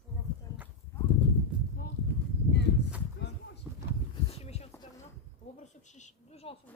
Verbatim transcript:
No, nie wiem, trzy miesiące temu. Bo po prostu przecież dużo osób